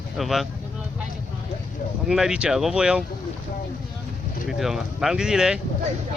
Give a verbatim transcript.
Ờ, vâng. Hôm nay đi chợ có vui không? Bình thường à? Bán cái gì đấy?